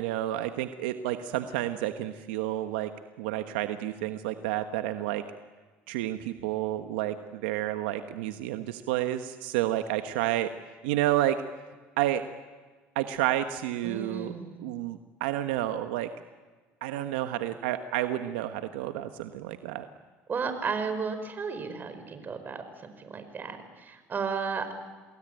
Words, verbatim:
You know, I think it like sometimes I can feel like when I try to do things like that, that I'm like treating people like they're like museum displays. So like I try, you know, like I I try to Mm. I don't know, like I don't know how to I I wouldn't know how to go about something like that. Well, I will tell you how you can go about something like that. Uh